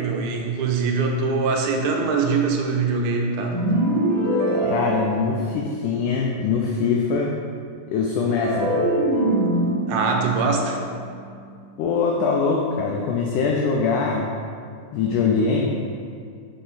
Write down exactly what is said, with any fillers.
Inclusive eu tô aceitando umas dicas sobre videogame, tá? Cara, no Fifinha, no FIFA, eu sou mestre. Ah, tu gosta? Pô, tá louco, cara. Eu comecei a jogar videogame